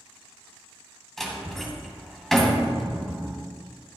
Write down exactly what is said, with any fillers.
(no speech)